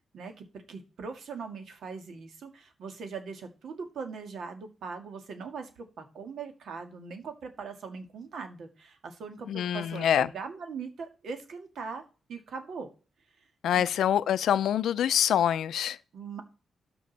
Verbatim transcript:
né, que, que profissionalmente faz isso, você já deixa tudo planejado, pago, você não vai se preocupar com o mercado, nem com a preparação, nem com nada. A sua única Hum, preocupação é é. pegar a marmita, esquentar e acabou. Ah, esse é o esse é o mundo dos sonhos. Ma